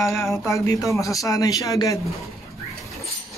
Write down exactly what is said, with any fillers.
Uh, ang tawag dito, masasanay siya agad.